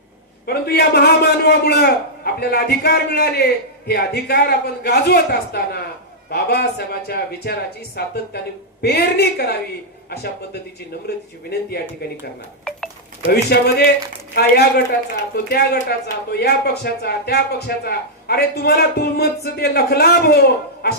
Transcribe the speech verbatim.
परंतु या महामानवामुळे आपल्याला अधिकार मिळाले, हे अधिकार आपण गाजवत असताना बाबासाहेबांच्या विचाराची सातत्याने पेरणी करावी अशा पद्धतीची नम्रतेची विनंती या ठिकाणी करणार। भविष्यामध्ये हा या गटाचा, तो त्या गटाचा, तो या पक्षाचा, त्या पक्षाचा, अरे तुम्हाला तुमचं ते लखलाभ हो